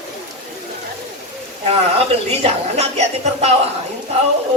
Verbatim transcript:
Ya, beli jangan hati-hati tertawa. Tahu.